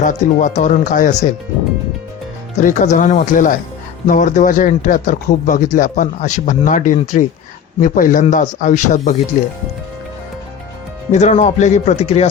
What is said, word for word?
घरातील वातावरण काय असेल. तर एका जणाने म्हटलेलं आहे, नवरदेवाच्या एंट्र्या तर खूप बघितल्या, पण अशी भन्नाट एंट्री मी पहिल्यांदाच आयुष्यात बघितली आहे. मित्रांनो, आपल्या काही प्रतिक्रिया